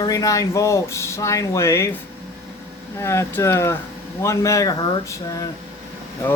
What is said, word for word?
thirty-nine volts sine wave at uh, one megahertz. Uh,